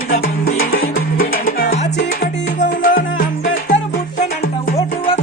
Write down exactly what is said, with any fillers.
చీకటి యుగంలోన అంబేద్కర్ పుట్టనంట ఓటు